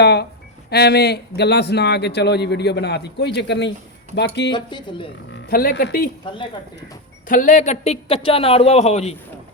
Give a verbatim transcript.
ਐਵੇਂ ਗੱਲਾਂ ਸੁਣਾ ਕੇ ਚਲੋ ਜੀ ਵੀਡੀਓ ਬਣਾਤੀ, ਕੋਈ ਚੱਕਰ ਨਹੀਂ। ਬਾਕੀ ਕੱਟੀ ਥੱਲੇ ਥੱਲੇ ਕੱਟੀ ਥੱਲੇ ਕੱਟੀ ਥੱਲੇ ਕੱਟੀ ਕੱਚਾ ਨਾੜੂਆ ਵਿਖਾਓ ਜੀ।